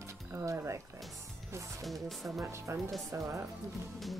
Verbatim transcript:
Oh, I like this. This is going to be so much fun to sew up.